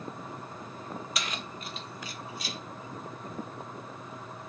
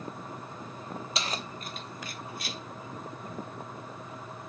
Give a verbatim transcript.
(no speech)